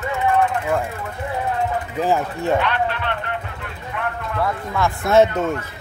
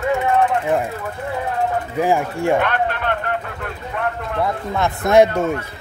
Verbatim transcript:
Olha, vem aqui, ó. Quatro maçã é dois.